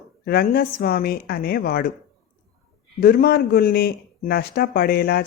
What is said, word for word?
రంగస్వామి అనేవాడు. దుర్మార్గుల్ని నష్టపడేలా